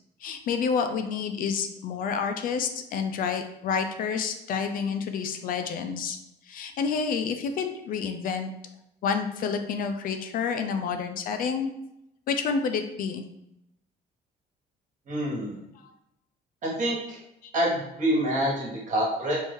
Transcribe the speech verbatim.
Maybe what we need is more artists and dri- writers diving into these legends. And hey, if you could reinvent one Filipino creature in a modern setting, which one would it be? Hmm. I think I'd reimagine the culprit.